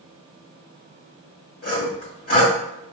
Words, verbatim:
(no speech)